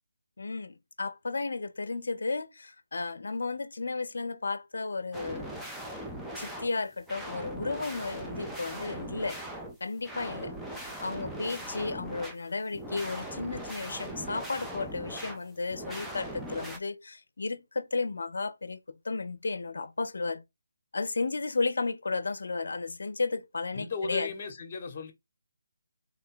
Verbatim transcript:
ம். அப்பதான் எனக்கு தெரிஞ்சது. அ நம்ம வந்து சின்ன வயசுலேருந்து பார்த்த ஒரு சக்தியா இருக்கட்டும், உறவு முறை வந்து இல்ல. கண்டிப்பா இல்ல. அவங்க பேச்சு, அவங்களோட நடவடிக்கை, ஒரு சின்ன சின்ன விஷயம், சாப்பாடு போட்ட விஷயம் வந்து சொல்லி தர்றது வந்து இருக்கத்திலே மகா பெரிய குத்தம்ன்ட்டு என்னோட அப்பா சொல்லுவாரு. அது செஞ்சத சொல்லி காமிக்க கூடாதுன்னு தான் சொல்லுவாரு. அந்த செஞ்சதுக்கு பலனே எந்த கிடையாது. உதவியுமே செஞ்சத சொல்லி